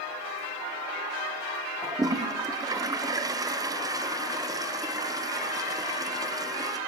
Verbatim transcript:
(no speech)